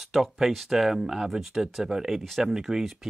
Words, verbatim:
stock paste um, averaged at about eighty-seven degrees, P